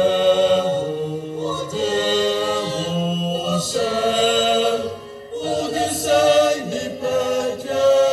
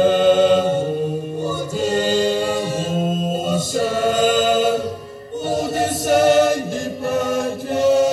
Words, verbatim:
我的陌生，我的生命。